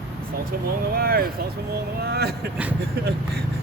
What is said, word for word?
สองชั่วโมงแล้วเว้ยสองชั่วโมงแล้วเว้ย